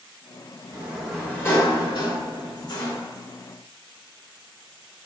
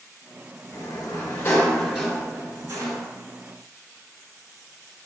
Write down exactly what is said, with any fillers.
(no speech)